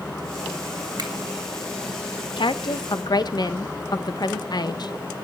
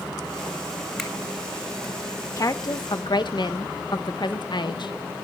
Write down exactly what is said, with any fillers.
Characters of great men of the present age.